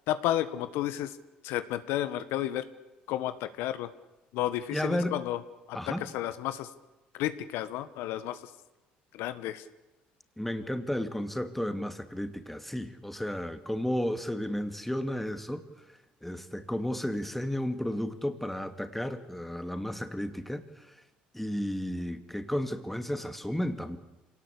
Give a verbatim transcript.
Está padre, como tú dices, segmentar el mercado y ver cómo atacarlo. Lo Y a difícil es ver, cuando atacas a ajá, las masas críticas, ¿no? A las masas grandes. me encanta el concepto de masa crítica, sí, o sea, cómo se dimensiona eso, este, cómo se diseña un producto para atacar a la masa crítica y qué consecuencias asumen también.